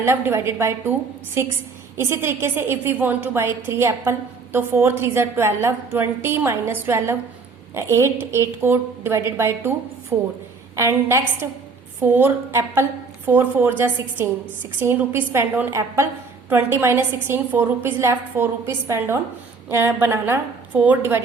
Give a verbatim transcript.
Twelve divided by two six. इसी तरीके से if we want two by three Apple तो फोर थ्री ज़ा twelve, twenty minus twelve eight, eight को divided by two four. And next for apple, four four ज़ा sixteen, sixteen rupees spend on Apple, twenty minus sixteen, four rupees left, four rupees spend on banana, four divided